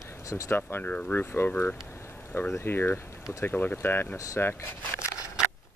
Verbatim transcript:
some stuff under a roof over over the here. We'll take a look at that in a sec.